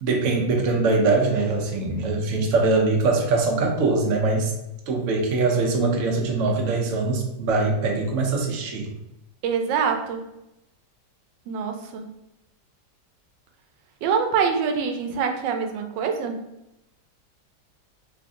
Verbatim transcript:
Depende, dependendo da idade, né? Assim, a gente tá vendo ali classificação quatorze, né? Mas tu vê que às vezes uma criança de nove dez anos vai, pega e começa a assistir. Exato. Nossa. E lá no país de origem, será que é a mesma coisa?